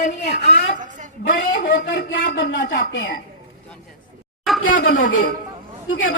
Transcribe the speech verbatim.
आप बड़े होकर क्या बनना चाहते हैं? आप क्या बनोगे? क्योंकि